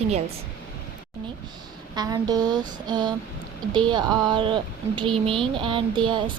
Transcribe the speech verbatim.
else. And uh, uh, they are dreaming and they are